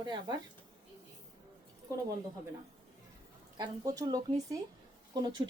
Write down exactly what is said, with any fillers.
করে আবার কোনো বন্ধ হবে না, কারণ প্রচুর লোক নিছি, কোনো ছুটি